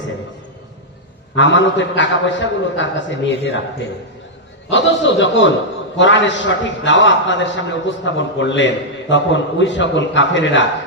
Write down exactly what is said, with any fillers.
আমানতের টাকা পয়সাগুলো তার কাছে নিয়ে যে রাখতেন। অথচ যখন কোরআনের সঠিক দাওয়াত আপনাদের সামনে উপস্থাপন করলেন, তখন ওই সকল কাফেরেরা